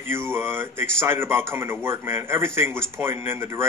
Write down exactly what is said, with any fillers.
you uh, excited about coming to work, man. Everything was pointing in the direction